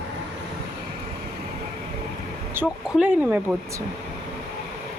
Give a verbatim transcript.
চোখ খুলেই নেমে পড়ছে।